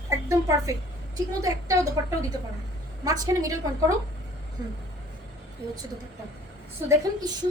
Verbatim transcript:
একদম পারফেক্ট, ঠিক মতো একটা দোপাট্টাও দিতে পারো, মাঝখানে মিডল পয়েন্ট করো। হুম এই হচ্ছে দোপাট্টা। সো দেখেন কি